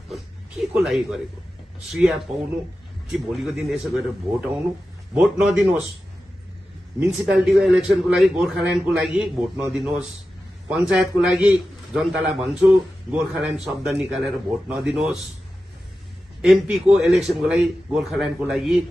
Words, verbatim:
के को लागि गरेको श्रेय पाउनु कि भोलिको दिन यसो गरेर भोट आउनु भोट नदिनुहोस् म्युनिसिपालिटीको इलेक्सनको लागि गोर्खाल्यान्डको लागि भोट नदिनुहोस् पञ्चायतको लागि जनतालाई भन्छु गोर्खाल्यान्ड शब्द निकालेर भोट नदिनुहोस् एमपी को इलेक्सनको लागि गोर्खाल्यान्डको लागि